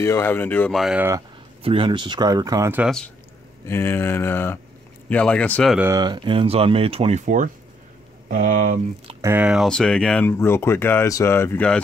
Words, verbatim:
Video having to do with my uh, three hundred subscriber contest, and uh, yeah, like I said, uh, ends on May twenty-fourth. Um, and I'll say again, real quick, guys, uh, if you guys